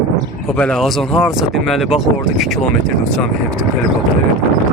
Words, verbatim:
O belə azan harca deməli bax orada iki kilometrdə uçan helikopteri.